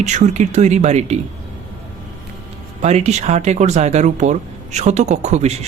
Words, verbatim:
সুরকির তৈরি বাড়িটি। বাড়িটি ষাট একর জায়গার উপর শত কক্ষ বিশিষ্ট।